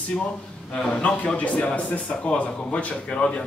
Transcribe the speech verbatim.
Uh, non che oggi sia la stessa cosa, con voi cercherò di